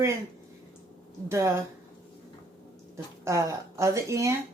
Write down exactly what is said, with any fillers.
in the, the uh, other end.